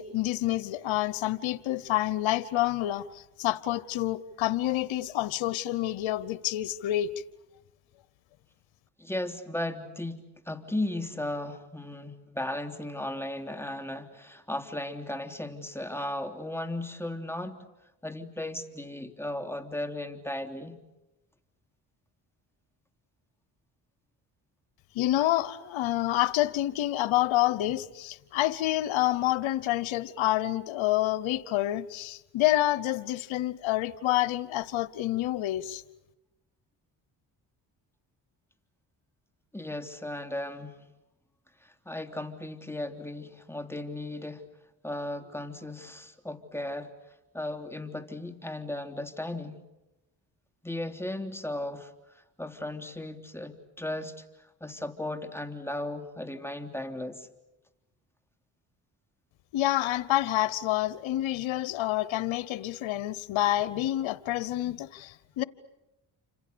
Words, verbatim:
dismissed, and some people find lifelong lo- support through communities on social media, which is great. Yes, but the uh, key is uh, mm, balancing online and uh, offline connections. Uh, one should not replace the uh, other entirely. You know, uh, after thinking about all this, I feel uh, modern friendships aren't uh, weaker, they are just different, uh, requiring effort in new ways. Yes, and um, I completely agree. Or they need uh, conscious of care, uh, empathy, and understanding. The essence of, of friendships, uh, trust, uh, support, and love remain timeless. Yeah, and perhaps was individuals or can make a difference by being a present